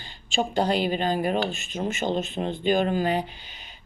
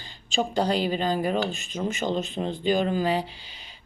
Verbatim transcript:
çok daha iyi bir öngörü oluşturmuş olursunuz diyorum ve